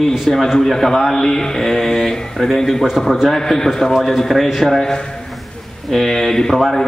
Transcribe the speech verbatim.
Insieme a Giulia Cavalli, eh, credendo in questo progetto, in questa voglia di crescere e di provare